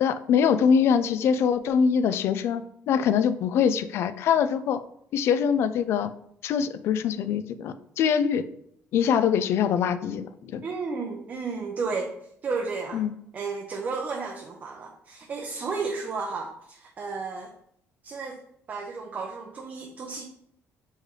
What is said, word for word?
那没有中医院去接收中医的学生，那可能就不会去开。开了之后，这学生的这个升学不是升学率，这个就业率一下都给学校都拉低了，对吧？嗯嗯，对，就是这样，嗯嗯，整个恶性循环了。哎，所以说哈，呃，现在把这种搞这种中医中西